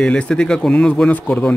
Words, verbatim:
la estética con unos buenos cordones.